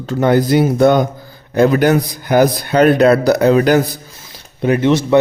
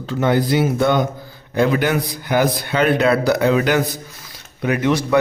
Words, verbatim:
scrutinizing the evidence has held that the evidence produced by